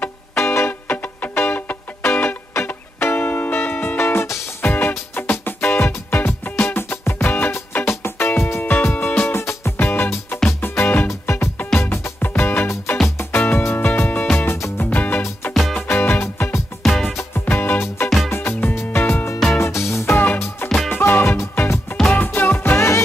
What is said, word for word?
(no speech)